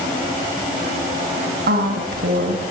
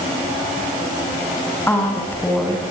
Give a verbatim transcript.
R four